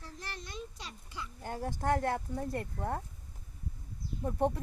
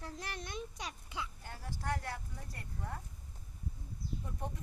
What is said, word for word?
Agastral de atma jaipua.